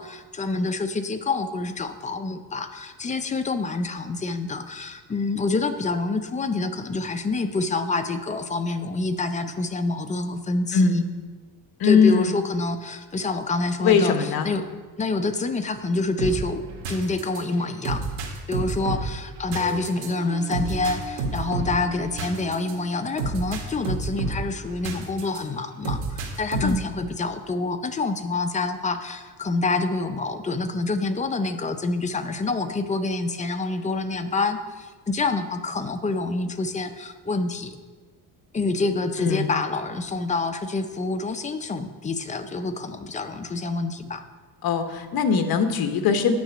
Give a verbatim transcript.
专门的社区机构，或者是找保姆吧，这些其实都蛮常见的。嗯，我觉得比较容易出问题的，可能就还是内部消化这个方面，容易大家出现矛盾和分歧。嗯，对，比如说可能就像我刚才说的，为什么呢？那有那有的子女他可能就是追求你得跟我一模一样，比如说呃大家必须每个人轮三天，然后大家给的钱得要一模一样，但是可能就有的子女他是属于那种工作很忙嘛，但是他挣钱会比较多，那这种情况下的话，可能大家就会有矛盾，那可能挣钱多的那个子女就想着是，那我可以多给点钱，然后你多轮点班，那这样的话可能会容易出现问题。与这个直接把老人送到社区服务中心这种比起来，我觉得会可能比较容易出现问题吧。哦，那你能举一个身